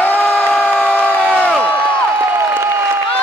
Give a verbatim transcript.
(no speech)